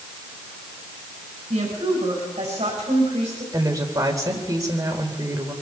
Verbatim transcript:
The approver has sought to increase the And there's a five cent piece in that one for you to work